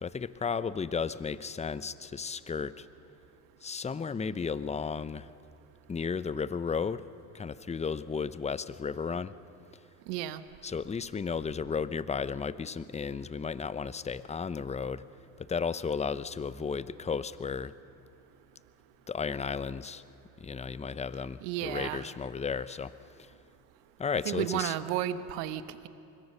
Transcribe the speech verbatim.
So I think it probably does make sense to skirt somewhere maybe along near the river road, kind of through those woods west of River Run. Yeah. So at least we know there's a road nearby. There might be some inns. We might not want to stay on the road, but that also allows us to avoid the coast where the Iron Islands, you know, you might have them, yeah. the raiders from over there. So, all right. I think so we'd want to avoid Pike.